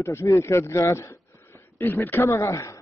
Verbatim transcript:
Das Schwierigkeitsgrad. Ich mit Kamera.